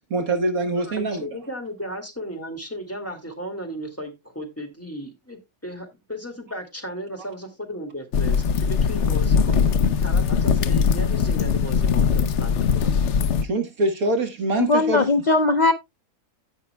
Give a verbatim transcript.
منتظر دنگ حسین نبودم. اینکه درست کنی همیشه میگم وقتی خودمون داریم میخوای کد بدی بذار تو بک چنل مثلا واسه خودمون بفرست که بتونی بازی کنی. طرف اصلا نمیشه یعنی بازی کنه چون فشارش من فشار اینجا هر